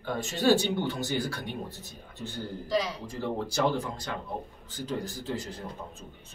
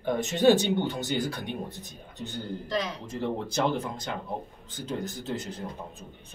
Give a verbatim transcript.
呃，学生的进步，同时也是肯定我自己啊，就是对，我觉得我教的方向哦是对的，是对学生有帮助的。